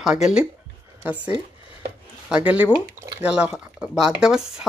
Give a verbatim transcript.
هقلب هسه هقلبه. يلا بعد ده بس